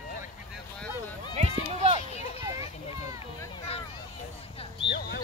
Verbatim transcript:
Macy, move up.